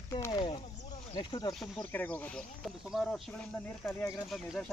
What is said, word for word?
Next ದೊಡ್ಡ ತುಮಕೂರು ಕೆರೆಗೆ ಹೋಗೋದು. ಒಂದು ಸುಮಾರು ವರ್ಷಗಳಿಂದ ನೀರು ಖಾಲಿಯಾಗಿರೋಂಥ ನಿದರ್ಶನ